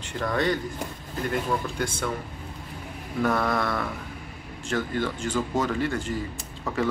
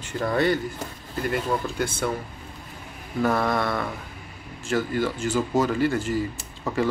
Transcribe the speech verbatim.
Tirar ele. Ele vem com uma proteção na de, de isopor ali, né, de, de papelão.